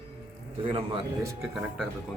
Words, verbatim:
ಜೊತೆಗೆ ನಮ್ಮ ದೇಶಕ್ಕೆ ಕನೆಕ್ಟ್ ಆಗಬೇಕು